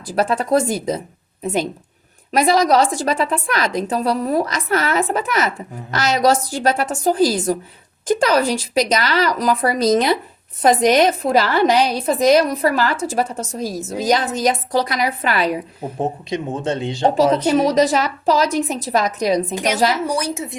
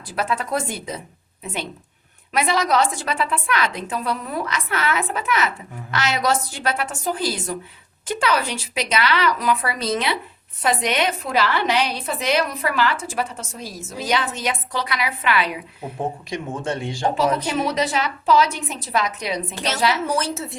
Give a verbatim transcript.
de batata cozida, exemplo. Mas ela gosta de batata assada, então vamos assar essa batata. Uhum. Ah, eu gosto de batata sorriso. Que tal a gente pegar uma forminha, fazer, furar, né? E fazer um formato de batata sorriso. Uhum. E, a, e a, colocar na air fryer. O pouco que muda ali já o pode... O pouco que muda já pode incentivar a criança. Então criança já é muito